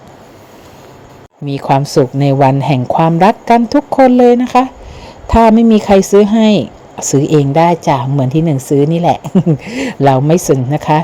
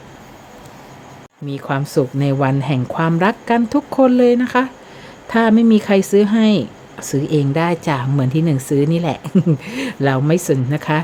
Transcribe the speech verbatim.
มีความสุขในวันแห่งความรักกันทุกคนเลยนะคะถ้าไม่มีใครซื้อให้ซื้อเองได้จ้ะเหมือนที่หนึ่งซื้อนี่แหละ เราไม่สนนะคะ